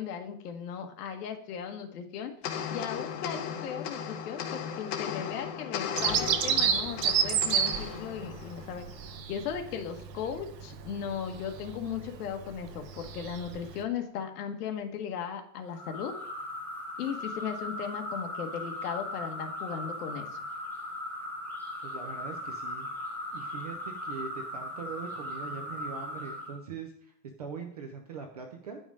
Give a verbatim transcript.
de alguien que no haya estudiado nutrición y aún que haya estudiado nutrición, pues que se le vea que le sabe el tema, ¿no? O sea, puede tener un título y, y no sabe. Y eso de que los coach, no, yo tengo mucho cuidado con eso, porque la nutrición está ampliamente ligada a la salud y sí se me hace un tema como que delicado para andar jugando con eso. Pues la verdad es que sí. Y fíjate que de tanto hablar de comida ya me dio hambre, entonces está muy interesante la plática.